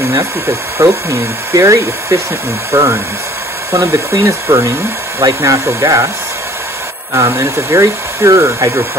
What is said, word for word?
And that's because propane very efficiently burns. It's one of the cleanest burning, like natural gas, um, and it's a very pure hydrocarbon.